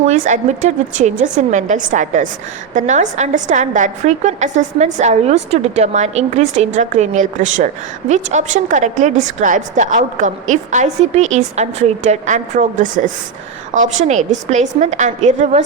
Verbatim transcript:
who is admitted with changes in mental status. The nurse understands that frequent assessments are used to determine increased intracranial pressure. Which option correctly describes the outcome if I C P is untreated and progresses? Option A, displacement and irreversible